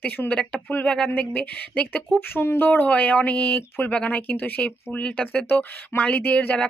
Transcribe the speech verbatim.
দেখতে সুন্দর একটা ফুল বাগান দেখবে, দেখতে খুব সুন্দর হয়, অনেক ফুল বাগান হয়, কিন্তু সেই ফুলটাতে তো মালিদের যারা